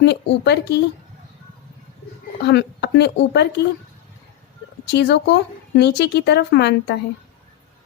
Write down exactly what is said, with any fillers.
अपने ऊपर की हम अपने ऊपर की चीज़ों को नीचे की तरफ मानता है।